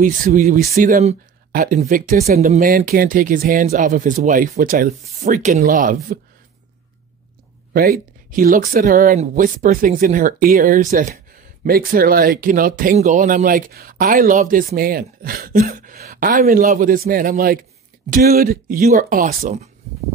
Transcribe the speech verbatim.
We, we, we see them at Invictus, and the man can't take his hands off of his wife, which I freaking love. Right? He looks at her and whispers things in her ears that makes her, like, you know, tingle. And I'm like, I love this man. I'm in love with this man. I'm like, dude, you are awesome.